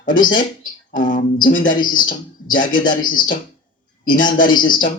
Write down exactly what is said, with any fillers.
What do you say? Um, Zamindari system, Jagirdari system, Inandari system,